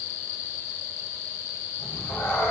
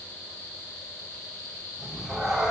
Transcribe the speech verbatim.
(no speech)